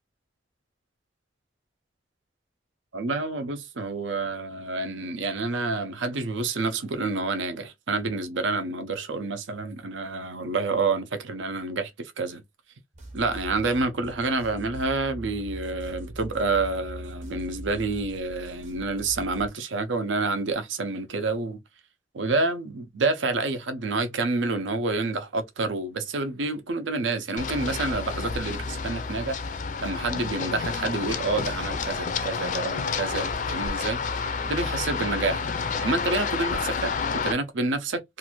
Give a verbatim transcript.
والله هو بص هو يعني انا محدش بيبص لنفسه بيقول ان هو ناجح. فانا بالنسبه لي انا ما اقدرش اقول مثلا انا والله اه انا فاكر ان انا نجحت في كذا. لا يعني أنا دايما كل حاجه انا بعملها بي بتبقى بالنسبه لي ان انا لسه ما عملتش حاجه وان انا عندي احسن من كده و... وده دافع لاي حد ان هو يكمل وان هو ينجح اكتر. وبس بيكون قدام الناس يعني ممكن مثلا اللحظات اللي بتستنى ناجح لما حد بيمدحك، حد بيقول اه ده عمل كذا كذا ده كذا، فاهمني ازاي؟ ده بيحسسك بالنجاح. اما انت بينك وبين نفسك لا، انت بينك وبين نفسك